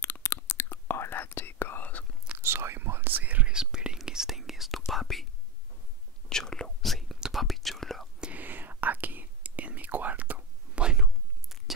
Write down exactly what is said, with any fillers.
Hola chicos, soy Molsirris Piringuis Tinguis, tu papi chulo, sí, tu papi chulo, aquí en mi cuarto. Bueno,